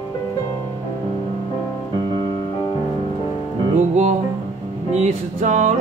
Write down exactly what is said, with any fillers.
如果你是着了